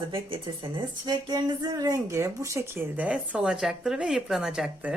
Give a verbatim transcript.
bekletirseniz çileklerinizin rengi bu şekilde solacaktır ve yıpranacaktır.